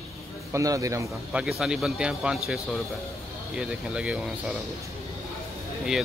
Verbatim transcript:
पंद्रह दिरहम का। पाकिस्तानी बनते हैं पाँच छः सौ रुपये। ये देखें लगे हुए हैं सारा कुछ। ये